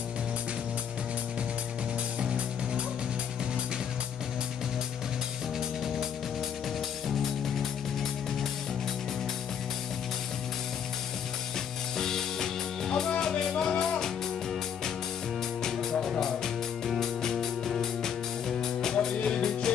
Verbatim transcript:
Come on,